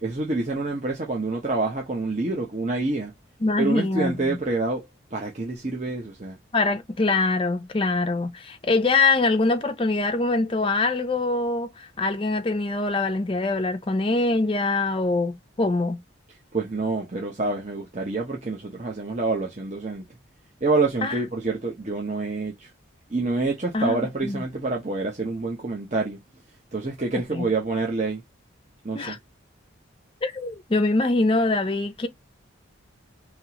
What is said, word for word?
Eso se utiliza en una empresa cuando uno trabaja con un libro, con una guía. Pero un estudiante de Imagínate. pregrado, ¿para qué le sirve eso? O sea, Para, claro, claro. Ella en alguna oportunidad argumentó algo, alguien ha tenido la valentía de hablar con ella o cómo. pues no, pero sabes, me gustaría porque nosotros hacemos la evaluación docente. Evaluación que, Ah, por cierto, yo no he hecho. Y no he hecho hasta ah, ahora es precisamente para poder hacer un buen comentario. Entonces, ¿qué crees que ok. podía ponerle ahí? No sé. Yo me imagino, David, que